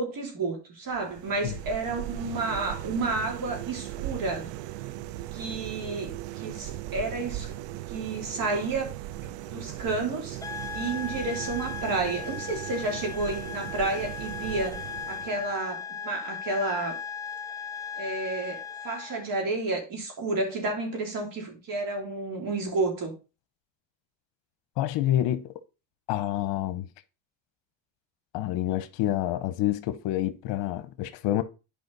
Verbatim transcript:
outro esgoto, sabe? Mas era uma, uma água escura que, que, era, que saía dos canos e ia em direção à praia. Eu não sei se você já chegou aí na praia e via aquela, uma, aquela é, faixa de areia escura que dava a impressão que, que era um, um esgoto. Faixa de areia. Ah, Aline, eu acho que a- às vezes que eu fui aí pra. Acho que foi uma.